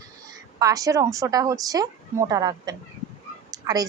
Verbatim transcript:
পাশের অংশটা হচ্ছে মোটা রাখবেন। আর এই